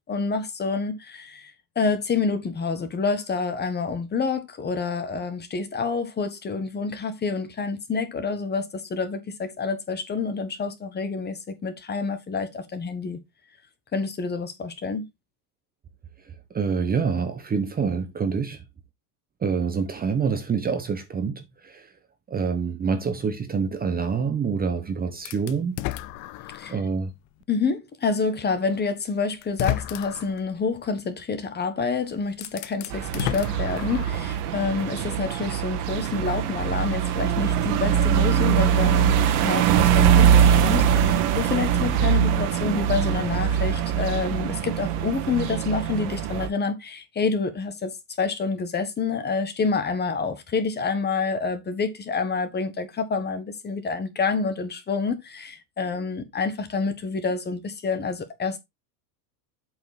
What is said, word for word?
und machst so 'n, äh, zehn Minuten Pause. Du läufst da einmal um 'n Block oder, ähm, stehst auf, holst dir irgendwo 'n Kaffee und 'n kleinen Snack oder so was, dass du da wirklich sagst, alle zwei Stunden und dann schaust du auch regelmäßig mit Timer vielleicht auf dein Handy. Könntest du dir so was vorstellen? Äh, ja, auf jeden Fall, könnte ich. Äh, so 'n Timer, das finde ich auch sehr spannend. Ähm, meinst du auch so richtig dann mit Alarm oder Vibration? Äh Mhm. Also klar, wenn du jetzt zum Beispiel sagst, du hast 'n hochkonzentrierte Arbeit und möchtest da keineswegs gestört werden, ähm, ist es natürlich so 'n großen, lauten Alarm jetzt vielleicht nicht die beste Lösung, weil dann, ähm, das was passieren kann. Oder vielleicht so 'ne kleine Vibration wie bei so 'ner Nachricht. Ähm, es gibt auch Uhren, die das machen, die dich dran erinnern: „Hey, du hast jetzt zwei Stunden gesessen, äh, steh mal einmal auf. Dreh dich einmal, äh, beweg dich einmal, bring deinen Körper mal 'n bisschen wieder in Gang und in Schwung.“ Ähm, einfach damit du wieder so 'n bisschen also erst